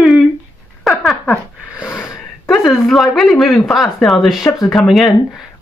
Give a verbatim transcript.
This is like really moving fast now. The ships are coming in.